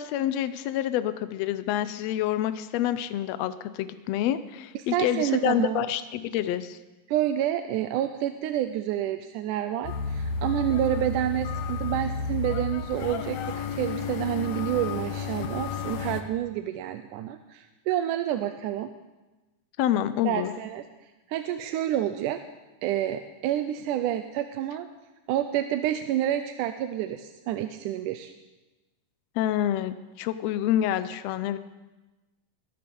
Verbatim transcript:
önce elbiselere de bakabiliriz. Ben sizi yormak istemem şimdi alt kata gitmeyi. İlk İsterseniz elbiseden de ama başlayabiliriz. şöyle e, outlet'te de güzel elbiseler var. Ama hani böyle bedenleri sıkıntı. Ben sizin bedeninize olacak birkaç elbise de hani biliyorum maşallah. Sizin tarzınız gibi geldi bana. Bir onlara da bakalım Tamam, olur. derseniz. Hani çünkü şöyle olacak. e, elbise ve takımı outlet'te beş bin liraya çıkartabiliriz. Hani ikisini bir. He, çok uygun geldi şu an. Evet.